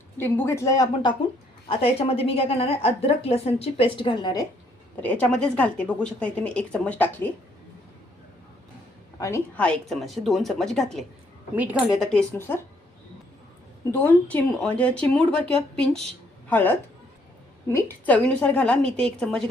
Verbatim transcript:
लिंबू घेतला आहे आपण टाकून. आता याच्यामध्ये मी काय करणार आहे, अद्रक लसणची पेस्ट घालणार आहे. तर याच्यामध्येच घालते. बघू शकता इथे मी एक चम्मच टाकली आणि हा एक चम्मच, दोन चम्मच घातले. मीठ घालूया आता टेस्टनुसार. दोन चिम म्हणजे चिमूटभर किंवा पिंच हळद. मीठ चवीनुसार घाला. मी ते एक चम्मच